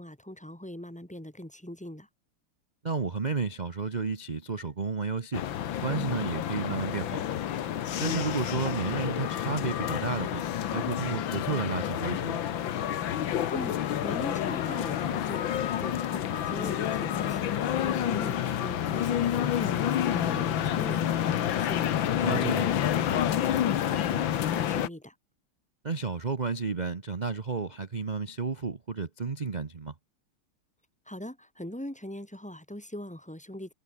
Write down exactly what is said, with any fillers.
啊，通常会慢慢变得更亲近的。那我和妹妹小时候就一起做手工、玩游戏，关系呢也可以慢慢变好的。但是如果说年龄它差别比较大的话，还不是不错的拉近关系。嗯，年龄差异大的话，就可能会造成一些情绪上的问题，比如说因为年龄的差异了解了。亲密的。那小时候关系一般，长大之后还可以慢慢修复或者增进感情吗？好的，很多人成年之后啊，都希望和兄弟